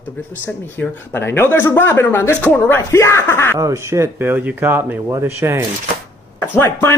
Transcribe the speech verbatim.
The Riddler sent me here, but I know there's a Robin around this corner right here! Oh shit, Bill, you caught me. What a shame. That's right, fine.